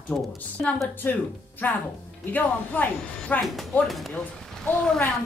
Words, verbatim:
outdoors. Number two, travel. You go on planes, trains, automobiles, all around